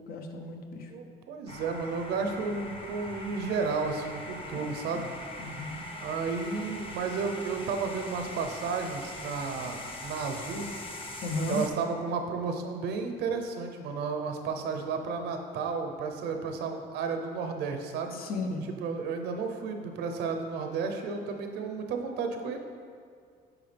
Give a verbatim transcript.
Gasta muito, bicho. Pois é, mano, eu gasto em geral, assim, por tudo, sabe? Aí, mas eu, eu tava vendo umas passagens na, na Azul, uhum. Elas estavam com uma promoção bem interessante, mano. Umas passagens lá pra Natal, pra essa, pra essa área do Nordeste, sabe? Sim. Tipo, eu, eu ainda não fui pra essa área do Nordeste e eu também tenho muita vontade de conhecer.